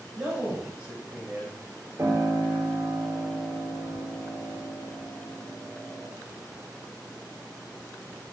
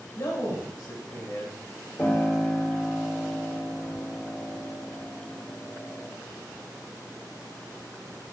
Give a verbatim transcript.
No, said Queen Anne.